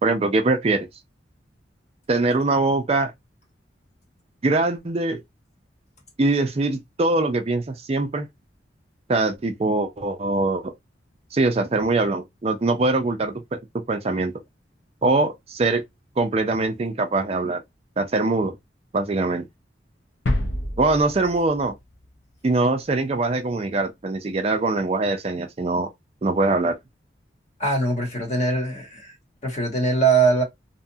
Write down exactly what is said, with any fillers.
Por ejemplo, ¿qué prefieres? ¿Tener una boca grande y decir todo lo que piensas siempre? O sea, tipo, o- sí, o sea, ser muy hablón, no, no poder ocultar tus, pe- tus pensamientos. O ser completamente incapaz de hablar, o sea, ser mudo, básicamente. Bueno, no ser mudo, no, sino ser incapaz de comunicar, pues, ni siquiera con lenguaje de señas, sino no puedes hablar. Ah, no, prefiero tener, prefiero tener la, la-